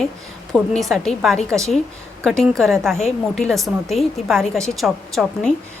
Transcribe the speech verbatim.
फोडणीसाठी बारीक अशी कटिंग करत आहे। मोठी लसूण होती ती बारीक अशी चॉप चॉपने